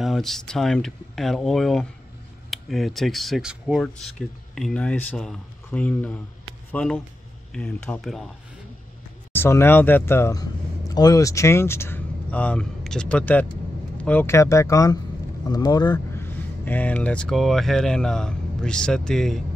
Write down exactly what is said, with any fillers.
Now it's time to add oil. It takes six quarts. Get a nice uh, clean uh, funnel and top it off. So now that the oil is changed, um, just put that oil cap back on on the motor, and let's go ahead and uh, reset the